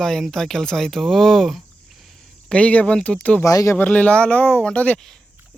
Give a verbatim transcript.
ಎಂಥ ಕೆಲಸ ಆಯಿತು, ಕೈಗೆ ಬಂದು ತುತ್ತು ಬಾಯಿಗೆ ಬರಲಿಲ್ಲ. ಅಲೋ ಹೊಂಟೋದಿ